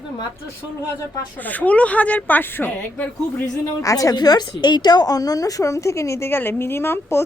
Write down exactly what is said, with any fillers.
মাত্র ষোলো হাজার পাঁচশো টাকা। ষোলো হাজার পাঁচশো একবার খুব রিজনেবল প্রাইসে। আচ্ছা ভিউয়ার্স, এইটাও অন্যান্য শোরুম থেকে নিতে গেলে মিনিমাম